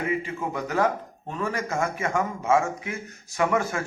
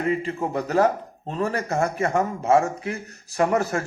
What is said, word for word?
को बदला। उन्होंने कहा कि हम भारत की समर